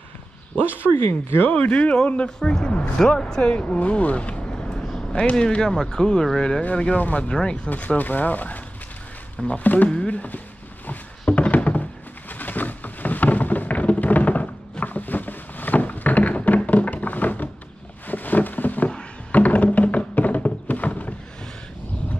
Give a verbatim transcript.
Let's freaking go, dude, on the freaking duct tape lure. I ain't even got my cooler ready. I gotta get all my drinks and stuff out. And my food.